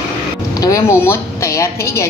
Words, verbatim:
હવે મોમો તૈયાર થઈ ગયા